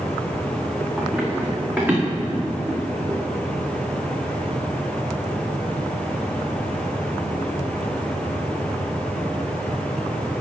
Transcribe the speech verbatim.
(no speech)